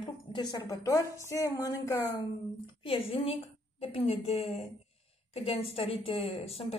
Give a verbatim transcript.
de sărbători se mănâncă fie zilnic, depinde de cât de înstărite sunt